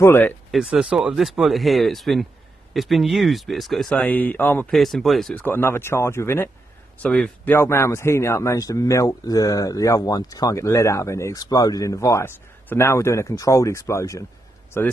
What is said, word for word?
bullet, it's a sort of, this bullet here, it's been it's been used, but it's got, it's a armour piercing bullet, so it's got another charge within it. So if the old man was heating it up, managed to melt the, the other one to try and get the lead out of it, and it exploded in the vice. So now we're doing a controlled explosion.